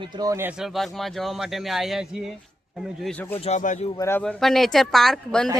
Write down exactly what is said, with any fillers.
મિત્રો નેશનલ પાર્કમાં જવા માટે અમે આવ્યા છીએ, તમે જોઈ શકો છો આ બાજુ બરાબર, પણ નેચર પાર્ક બંધ